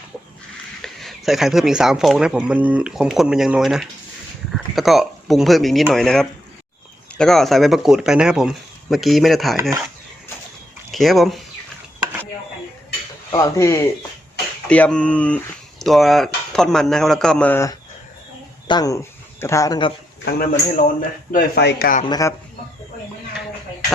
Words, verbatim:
ใส่ไข่เพิ่มอีกสามฟองนะผมมันความข้นมันยังน้อยนะแล้วก็ปรุงเพิ่มอีกนิดหน่อยนะครับแล้วก็ใส่ใบมะกรูดไปนะครับผมเมื่อกี้ไม่ได้ถ่ายนะโอเคครับผมระหว่างที่เตรียมตัวทอดมันนะครับแล้วก็มาตั้งกระทะนะครับตั้งน้ำมันให้ร้อนนะด้วยไฟกลางนะครับ